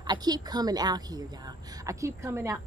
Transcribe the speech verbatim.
I keep coming out here, y'all. I keep coming out